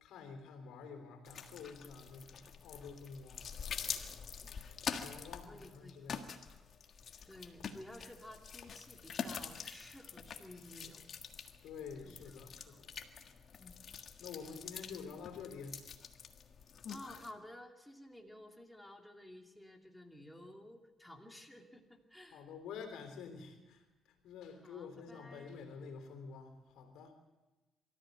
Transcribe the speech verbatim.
看一看，玩一玩，感受一下那个澳洲风光。可以可以。对，主要是它天气比较适合去旅游。对，是的，是的。嗯、那我们今天就聊到这里。啊、哦，好的，谢谢你给我分享了澳洲的一些这个旅游常识。好的，我也感谢你，给我分享北美的那个风光。好的。